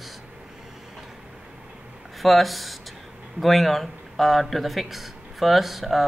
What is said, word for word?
First, going on uh, to the fix. First, uh,